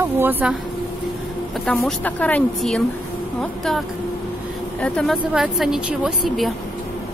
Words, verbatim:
навоза, потому что карантин. Вот так. Это называется ничего себе.